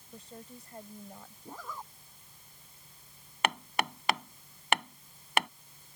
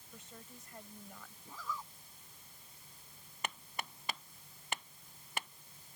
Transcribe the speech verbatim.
for certes had you not